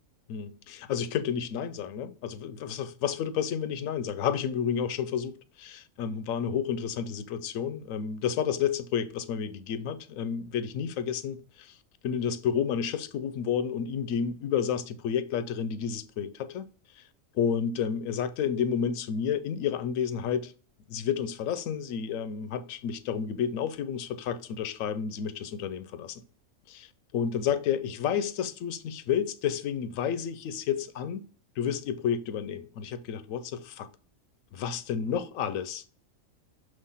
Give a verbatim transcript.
Mhm. Also, ich könnte nicht nein sagen, ne? Also, w was was würde passieren, wenn ich nein sage? Habe ich im Übrigen auch schon versucht. Ähm, war 'ne hochinteressante Situation. Ähm, das war das letzte Projekt, was man mir gegeben hat. Ähm, werde ich nie vergessen. Ich bin in das Büro meines Chefs gerufen worden und ihm gegenüber saß die Projektleiterin, die dieses Projekt hatte. Und, ähm, er sagte in dem Moment zu mir in ihrer Anwesenheit: „Sie wird uns verlassen. Sie, ähm, hat mich darum gebeten, 'n Aufhebungsvertrag zu unterschreiben. Sie möchte das Unternehmen verlassen.“ Und dann sagt er: „Ich weiß, dass du es nicht willst, deswegen weise ich es jetzt an, du wirst ihr Projekt übernehmen.“ Und ich habe gedacht: „What the fuck? Was denn noch alles?“